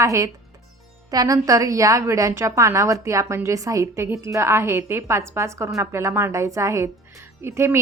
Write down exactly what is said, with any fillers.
आहेत. त्यानंतर या विड्यांच्या पानावरती आपण जे साहित्य घेतलं आहे ते पाच पाच करून आपल्याला मांडायचं आहे. इथे मी